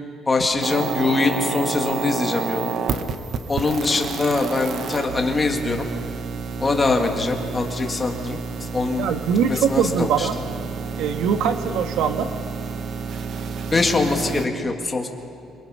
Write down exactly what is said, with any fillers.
başlayacağım. Yu'yu son sezonda izleyeceğim Yu'nun. Onun dışında ben bir tane anime izliyorum. Ona devam edeceğim. Hunter x Hunter. Onun bitmesine az kalmıştı. E, Yu kaç sezon şu anda? beş olması gerekiyor bu son